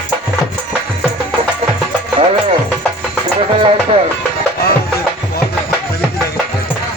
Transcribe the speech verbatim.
Halo, kita live.